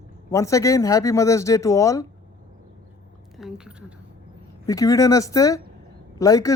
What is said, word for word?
Once again happy mother's day to all. Thank you. మీకు video నచ్చితే like